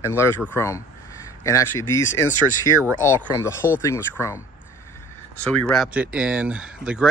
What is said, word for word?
and letters were chrome. And actually these inserts here were all chrome. The whole thing was chrome. So we wrapped it in the gray.